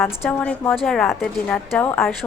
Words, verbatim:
লাঞ্চটাও অনেক মজা, রাতের ডিনারটাও। আর